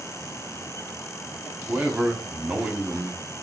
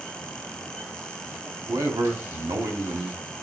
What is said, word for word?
However, knowing them